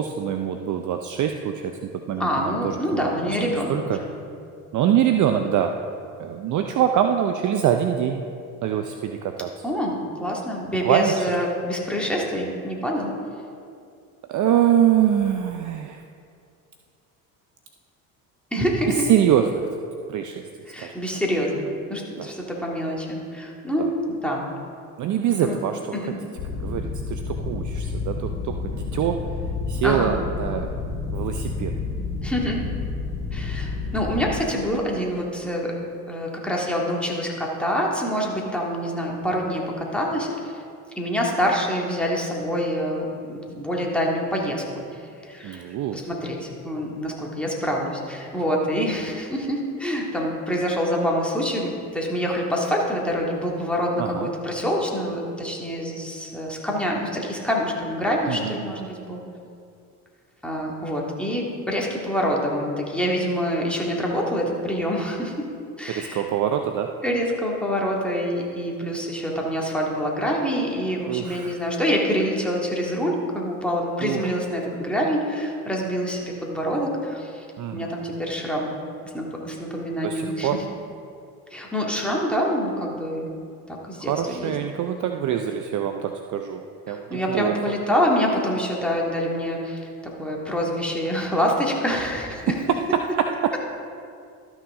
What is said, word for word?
но ему вот было двадцать шесть, получается, на тот момент, и нам А, тоже ну да, было но не почти ребенок уже. настолько. Но он не ребенок, да. Э, но чувака мы научили за один день на велосипеде кататься. О, классно. Бе без, Буквально все. э, без происшествий не падал? Без серьезных происшествий, скажем Без так. серьезных. Ну, что Да, что-то по мелочи. да. Ну, да. Ну не без этого, а что вы Мгм. хотите, как говорится, ты же только учишься, да, только, только дитё село Ага. на велосипед. Ну, у меня, кстати, был один вот, э, э, как раз я вот научилась кататься, может быть, там, не знаю, пару дней покаталась, и меня старшие взяли с собой э, в более дальнюю поездку, Ну, посмотреть, м, насколько я справлюсь. Вот, и там произошел забавный случай, то есть мы ехали по асфальтовой дороге, был поворот на ага. какую-то проселочную, точнее, с, с камнями, ну, такие с камешками, гравий, что ли, Мгм. может быть, был. А, вот, и резкий поворот довольно-таки. Я, видимо, еще не отработала этот прием Резкого поворота, да? резкого поворота, и, и плюс еще там не асфальт, была гравий, и, в общем, я не Уф, знаю, что, я перелетела через руль, как бы упала, уф. приземлилась на этот гравий, разбила себе подбородок. У меня там М. теперь шрам с, нап- с До напоминанием. сих пор? Ну, шрам, да, ну, как бы так, с детства есть. Хорошенько вы так врезались, я вам так скажу. Прям Ну, я прям неплохо. вылетала, меня потом еще да- дали мне такое прозвище «Ласточка».